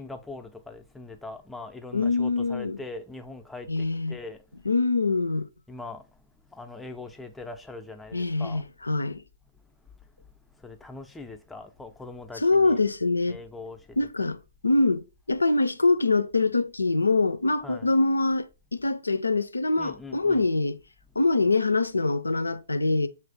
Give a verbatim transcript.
シンガポールとかで住んでた、まあいろんな仕事されて日本帰ってきて、うん、今あの英語を教えてらっしゃるじゃないですか。えー、はい。それ楽しいですか？こ子供たちそうにですね。英語を教えて。なんか、うん。やっぱり今飛行機乗ってる時も、まあ子はい。供はいたっちゃいたんですけど、うんうまあ主んに、主にね、話すのは大人だったり、